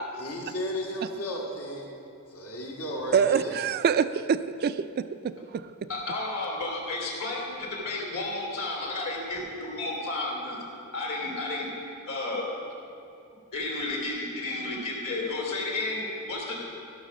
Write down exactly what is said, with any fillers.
He said it himself, King. So there you go, right there. uh, but explain the debate one more time. I gotta give it one more time because I didn't, I didn't, uh, it didn't really get, it didn't really get there. Go say it again. What's the?